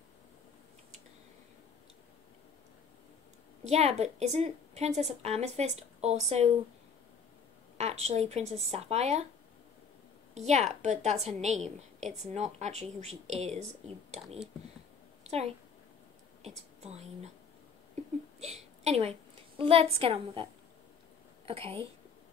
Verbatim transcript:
Yeah, but isn't Princess Amethyst also actually Princess Sapphire? Yeah, but that's her name. It's not actually who she is, you dummy. Sorry. It's fine. Anyway, let's get on with it. Okay,